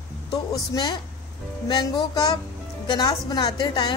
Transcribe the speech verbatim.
तो उसमें मैंगो का गनाश बनाते टाइम